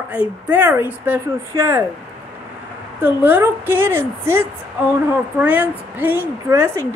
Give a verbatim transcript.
A very special show. The little kitten sits on her friend's pink dressing